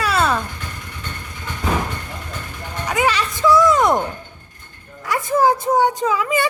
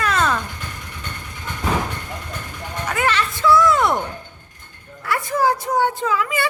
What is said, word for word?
আরে আছো আছো আছো আছো আমি